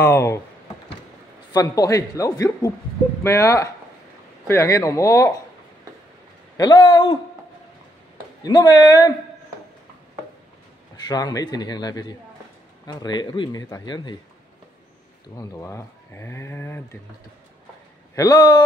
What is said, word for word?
Oh, phần po hey, lau vir pup pup mẹ, khơi hàng nghe ổn ô. Hello, inom em. Sang mấy thì này hàng lại về thì, ang rẻ rui mấy tài hiến thì, tụi hàng đó, à, đừng tụi. Hello.